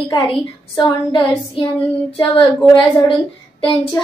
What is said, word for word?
अधिकारी सॉन्डर्स यांच्यावर गोळ्या झाडून त्यांची